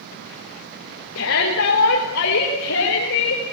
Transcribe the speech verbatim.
ten dollars? Are you kidding me?